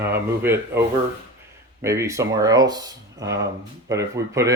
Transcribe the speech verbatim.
uh, move it over, maybe somewhere else. Um, but if we put in